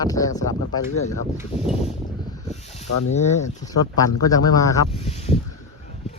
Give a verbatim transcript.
แซงสลับกันไปเรื่อยๆอยู่ครับตอนนี้รถปั่นก็ยังไม่มาครับ